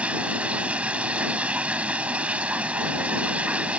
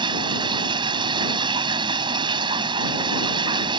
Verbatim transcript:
(no speech)